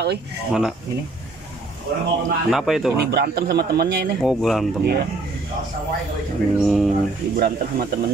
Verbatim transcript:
Mana ini? Kenapa itu? Ini berantem sama temennya ini. Oh berantem ya. Hmm. Berantem sama temennya.